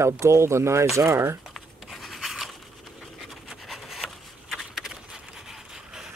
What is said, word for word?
how dull the knives are.